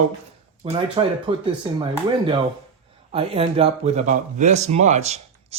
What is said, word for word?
When I try to put this in my window, I end up with about this much